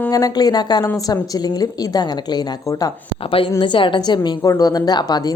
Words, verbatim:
അങ്ങനെ ക്ലീൻ ആക്കാനൊന്നും ശ്രമിച്ചില്ലെങ്കിലും ഇതങ്ങനെ ക്ലീൻ ആക്കും കേട്ടോ. അപ്പോൾ ഇന്ന് ചേട്ടൻ ചെമ്മീൻ കൊണ്ടുവന്നിട്ടുണ്ട്. അപ്പോൾ അതിൽ